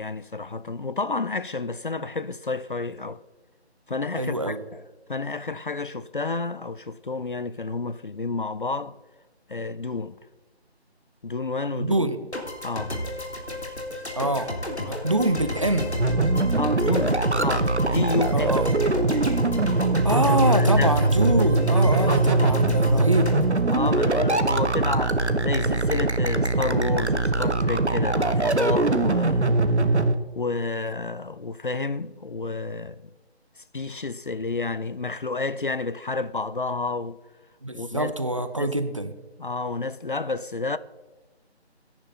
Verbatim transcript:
يعني صراحةً، وطبعًا أكشن بس أنا باحب الSci-fi أوي، فأنا آخر حلو أوي. حاجة فأنا آخر حاجة شُفتها أو شُفتهم يعني كانوا هُم فيلمين مع بعض آآ Dune. Dune one وDune دون آه. آه دوم بالإم آه Dune آه اه D-U-N. اه اه طبعا دون اه اه طبعا ده رهيب. آه بالضبط، هو كده زي سلسلة Star Wars وStar Trek كده فضاء و و وفاهم وspecies اللي هي يعني مخلوقات يعني بتحارب بعضها و وناس بالظبط هو قوي ناس جدا. آه وناس لأ بس ده